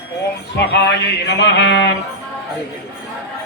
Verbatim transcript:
ఓం స్వహాయై నమః.